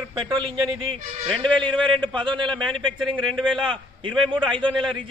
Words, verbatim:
petrol engine ఇది రెండు వేల ఇరవై రెండు పదో నెల మ్యానుఫ్యాక్చరింగ్, రెండు వేల ఇరవై మూడు ఐదో నెల